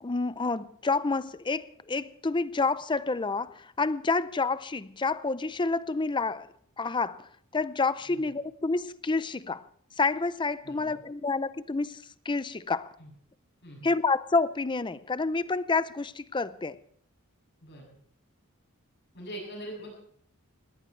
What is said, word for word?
Job मस एक एक तुम्ही जॉब सेटल व्हा आणि ज्या जॉबशी ज्या पोझिशनला तुम्ही ला आहात, त्या जॉबशी निगडीत तुम्ही स्किल शिका. साइड बाय साइड तुम्हाला वेळ मिळाला, की तुम्ही स्किल शिका. हं, हं. हे माझं ओपिनियन आहे. कारण मी पण त्याच गोष्टी करते. बरं. म्हणजे एकंदरीत मग